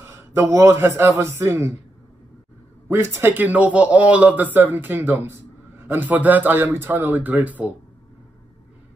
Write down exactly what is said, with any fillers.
the world has ever seen. We've taken over all of the seven kingdoms, and for that I am eternally grateful.